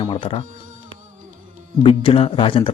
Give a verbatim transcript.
ಮಾಡ್ತಾರೆ. ಬಿಜ್ಜಳ ರಾಜೇಂದ್ರ